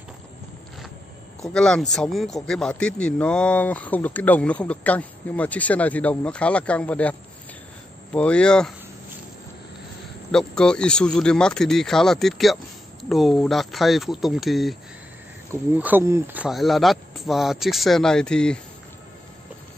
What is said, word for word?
Có cái làn sóng của cái bả tít nhìn nó không được, cái đồng nó không được căng. Nhưng mà chiếc xe này thì đồng nó khá là căng và đẹp. Với động cơ Isuzu D-Max thì đi khá là tiết kiệm. Đồ đạc thay phụ tùng thì cũng không phải là đắt. Và chiếc xe này thì